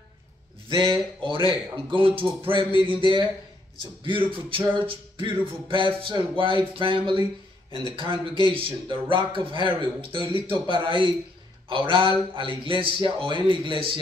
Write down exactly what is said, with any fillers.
De Ore. I'm going to a prayer meeting there. It's a beautiful church, beautiful pastor and wife, family, and the congregation. The Rock of Harriet. Estoy listo para ir a orar a la iglesia o en la iglesia.